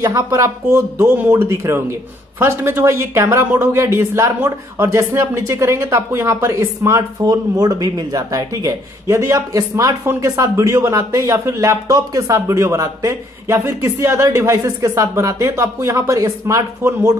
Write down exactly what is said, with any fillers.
यहाँ पर आपको दो मोड दिख रहे होंगे। फर्स्ट में जो है ये कैमरा मोड हो गया, डीएसएलआर मोड, और जैसे आप नीचे करेंगे तो आपको यहाँ पर स्मार्टफोन मोड भी मिल जाता है। ठीक है, यदि आप स्मार्टफोन के साथ वीडियो बनाते हैं या फिर लैपटॉप के साथ वीडियो बनाते हैं या फिर किसी अदर डिवाइसेस के साथ बनाते हैं तो आपको यहाँ पर स्मार्टफोन मोड